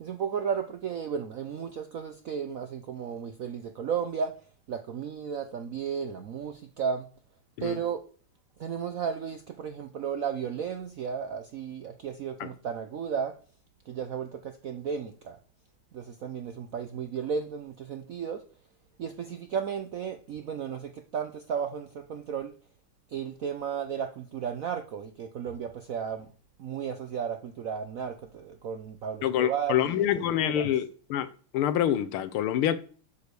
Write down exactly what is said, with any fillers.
Es un poco raro porque, bueno, hay muchas cosas que me hacen como muy feliz de Colombia, la comida también, la música, Ujú. pero tenemos algo y es que, por ejemplo, la violencia, así, aquí ha sido como tan aguda que ya se ha vuelto casi que endémica. Entonces también es un país muy violento en muchos sentidos y específicamente, y bueno, no sé qué tanto está bajo nuestro control, el tema de la cultura narco y que Colombia pues sea muy asociada a la cultura narco t- con Pablo Pero Col- Escobar y Colombia este con tipo de cosas. el... Una, una pregunta. Colombia